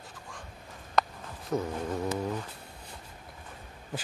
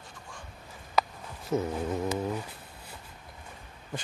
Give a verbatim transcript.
Hmm.